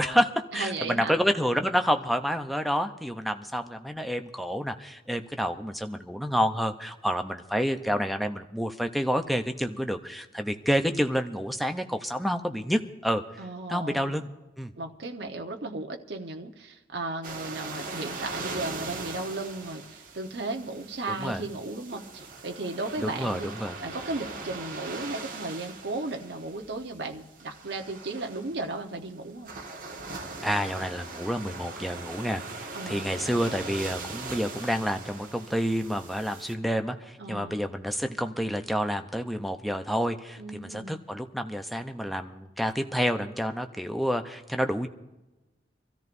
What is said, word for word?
Hay Thì vậy mình nằm hả? với gối thường nó nó không thoải mái bằng gối đó, thí dụ mình nằm xong cảm thấy nó êm cổ nè, êm cái đầu của mình xong mình ngủ nó ngon hơn. Hoặc là mình phải dạo này gần đây mình mua phải cái gối kê cái chân mới được, tại vì kê cái chân lên ngủ sáng cái cột sống nó hông có bị nhức, ừ, nó hông bị đau Ồ, lưng. Ừm. một cái mẹo rất là hữu ích cho những, ờ, người nào mà hiện tại bây giờ mà đang bị đau lưng rồi tư thế ngủ Đúng sai rồi. khi ngủ, đúng hông? Vậy thì đối với Đúng bạn rồi, đi, đúng rồi. bạn có cái lịch trình ngủ hay cái thời gian cố định nào mỗi buổi tối như bạn đặt ra tiêu chí là đúng giờ đó bạn phải đi ngủ hông? À, dạo này là ngủ là mười một giờ ngủ nha. Thì Ừm. ngày xưa tại vì, ờ, cũng bây giờ cũng đang làm trong một công ty mà phải làm xuyên đêm á, nhưng mà bây Ờ. giờ mình đã xin công ty là cho làm tới mười một giờ thôi, thì mình sẽ thức Ừm. vào lúc năm giờ sáng để mình làm ca tiếp theo đặng cho nó, kiểu, ơ, cho nó đủ